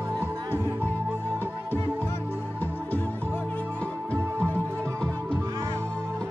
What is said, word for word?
(no speech)